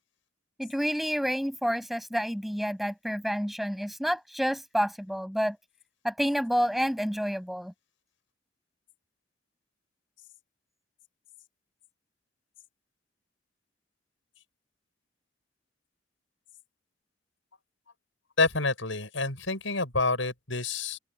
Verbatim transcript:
It really reinforces the idea that prevention is not just possible, but attainable and enjoyable. Definitely. And thinking about it, this